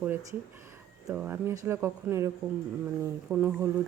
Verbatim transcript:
করেছি। তো আমি আসলে কখনো এরকম মানে কোনো হলুদ